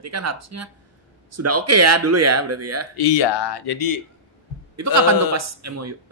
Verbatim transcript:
Berarti kan harusnya sudah oke okay ya dulu ya berarti ya. Iya, jadi itu kapan uh, tuh pas M O U?